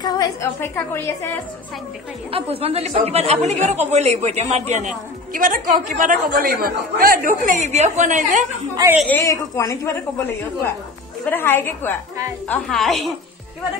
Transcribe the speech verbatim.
পৰীক্ষা হৈ অপেক্ষা কৰি আছে সাইড দেখাই দিয়া আ পুষ্পাঞ্জলি কিবা আপুনি কিবা ক'ব লাগিব এতিয়া মাত দিয়া নাই কিবা এটা ক কিবা এটা ক'ব লাগিব এ দুখ লাগি বিয়া কোৱা নাই যে এই একো কোৱা নাই কিবা এটা ক'ব লাগিব কোৱা কিবা এটা হাইকে কোৱা অ হাই কিবা এটা